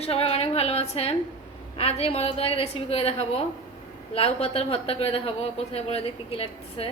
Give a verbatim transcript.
সবাই অনেক ভালো আছেন। আজ এই মজাদার রেসিপি করে দেখাবো, লাউ পাতার ভর্তা করে দেখাবো। প্রথমে বলে দিই কী কী লাগতেছে।